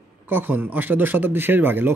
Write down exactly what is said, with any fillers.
কখন? অষ্টাদশ শতাব্দীর শেষ ভাগে।